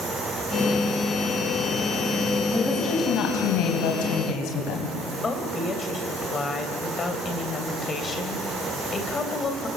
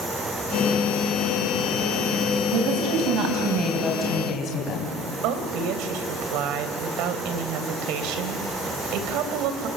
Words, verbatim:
The visitors will not to remain above ten days with them. Oh, Beatrice replied without any hesitation. A couple of